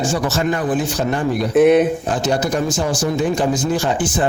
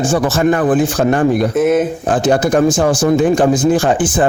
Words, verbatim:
Soko khanna wolif khannamiga eh ati aka kamisa wasonde kamisni kha isa